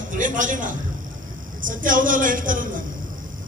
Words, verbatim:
ಏನ್ ರಾಜಣ್ಣ ಸತ್ಯ ಹೌದಲ್ಲ ಹೇಳ್ತಾರಲ್ಲ.